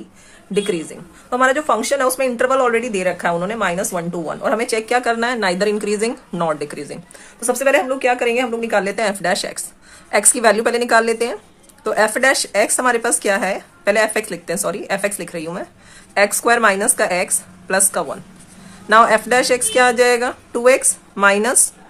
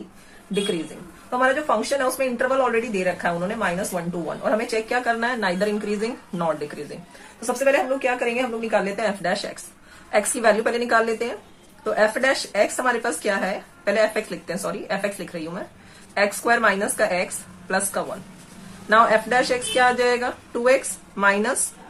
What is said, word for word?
Decreasing. तो हमारा जो फंक्शन है उसमें इंटरवल ऑलरेडी दे रखा है उन्होंने माइनस वन टू वन, और हमें चेक क्या करना है, नाइदर इंक्रीजिंग नॉट डिक्रीजिंग। तो सबसे पहले हम लोग क्या करेंगे, हम लोग निकाल लेते हैं एफ डैश एक्स, एक्स की वैल्यू पहले निकाल लेते हैं। तो एफ डैश एक्स हमारे पास क्या है, पहले एफ एक्स लिखते हैं, सॉरी एफ एक्स लिख रही हूं मैं, एक्स स्क्वायर माइनस का एक्स प्लस का one. Now F dash x क्या आ जाएगा, टू एक्स माइनस